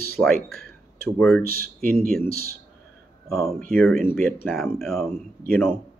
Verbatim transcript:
dislike towards Indians um, here in Vietnam. Um, you know,